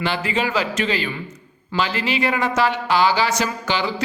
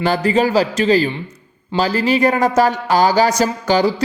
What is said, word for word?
നദികൾ വറ്റുകയും മലിനീകരണത്താൽ ആകാശം കറുത്തി